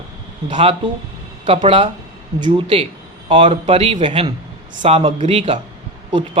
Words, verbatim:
धातु, कपड़ा, जूते और परिवहन सामग्री का उत्पादन